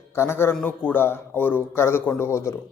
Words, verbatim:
ಕನಕರನ್ನು ಕೂಡ ಅವರು ಕರೆದುಕೊಂಡು ಹೋದರು.